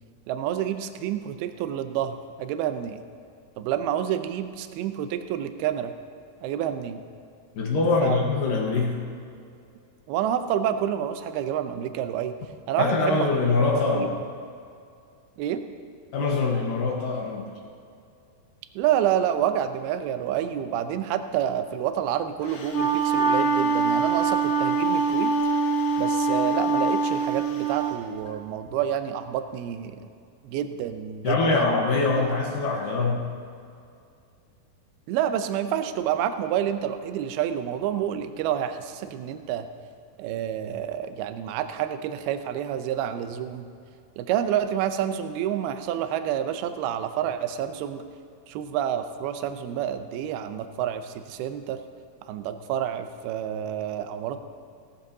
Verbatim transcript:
لما عاوز اجيب سكرين بروتكتور للظهر اجيبها منين؟ طب لما عاوز اجيب سكرين بروتكتور للكاميرا اجيبها منين؟ بيطلبوا من امريكا. وانا هفضل بقى كل ما اعوز حاجه اجيبها من امريكا لؤي. انا واحد بحب امازون الامارات. ايه؟ امازون الامارات. لا لا لا وجع دماغ يا لؤي. وبعدين حتى في الوطن العربي كله جوجل بيكسل قليل جدا. يعني انا اصلا كنت هجيب من الكويت بس لا ما لقيتش الحاجات بتاعته. الموضوع يعني احبطني جدا يا عم. يا عربيه وانت عايز تطلع الجنة. لا بس ما ينفعش تبقى معاك موبايل انت الوحيد اللي شايله. موضوع مقلق كده وهيحسسك ان انت آه يعني معاك حاجه كده خايف عليها زياده عن اللزوم. لكن انا دلوقتي معايا سامسونج، يوم ما يحصل له حاجه يا باشا اطلع على فرع سامسونج. شوف بقى فروع سامسونج بقى قد ايه. عندك فرع في سيتي سنتر، عندك فرع في آه عمارات